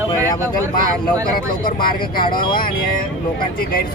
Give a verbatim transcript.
याबद्दल लवकरात लवकर मार्ग काढावा आणि लोकांची गैर